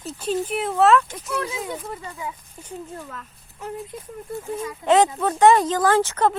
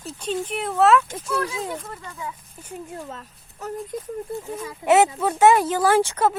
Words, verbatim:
İkinci yuva. Üçüncü yuva. Burada da. Üçüncü yuva. Evet, burada yılan çıkabilir.